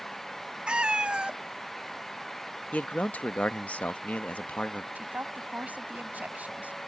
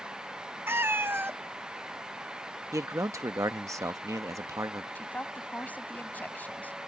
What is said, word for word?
He had grown to regard himself merely as a part of a He felt the force of the objection.